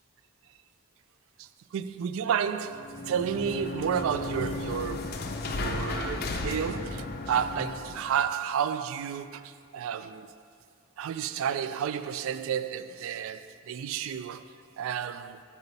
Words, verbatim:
Would, would you mind telling me more about your your, your field? Uh, like how, how you um, how you started, how you presented the, the, the issue, um,